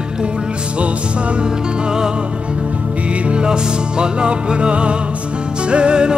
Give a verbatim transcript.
Pulso salta y las palabras se